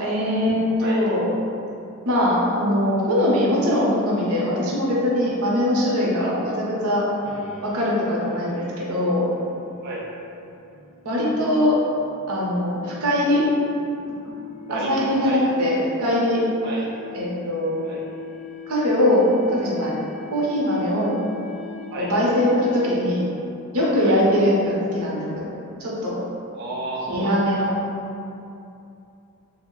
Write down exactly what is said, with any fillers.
えっと、まあ、あの、好みもちろん好みで、私も別に豆の種類がめちゃくちゃ分かるとかじゃないんですけど、割と、あの、深入り浅入りじゃなくて深入り、えっと、カフェをカフェじゃない、コーヒー豆をこう焙煎するときによく焼いてるやつが好きなんですよ。ちょっと苦めの。